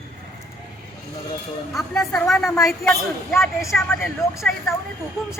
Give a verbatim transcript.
आपल्या सर्वांना माहिती असून या देशामध्ये लोकशाही जाऊन एक हुकुमशाही